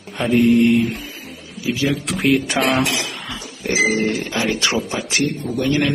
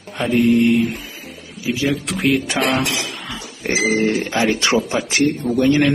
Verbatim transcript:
hari ibyo twita electropathy ubwo nyine